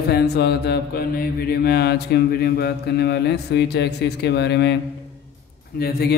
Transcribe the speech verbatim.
Friends, स्वागत है आपका नई वीडियो में। आज के हम वीडियो में बात करने वाले हैं स्विच एक्सिस के बारे में। जैसे कि